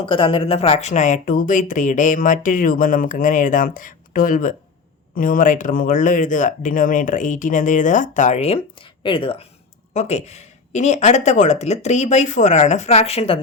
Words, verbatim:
നമുക്ക് തന്നിരുന്ന ഫ്രാക്ഷനായ to by ത്രീയുടെ മറ്റൊരു രൂപം നമുക്ക് എങ്ങനെ എഴുതാം? ട്വൽവ് ന്യൂമറേറ്റർ മുകളിൽ എഴുതുക, ഡിനോമിനേറ്റർ എയ്റ്റീൻ എന്ത് എഴുതുക? താഴെയും എഴുതുക. ഓക്കെ, ഇനി അടുത്ത കോളത്തിൽ ത്രീ ബൈ ഫോർ ആണ് ഫ്രാക്ഷൻ തന്നിരിക്കുന്നത്.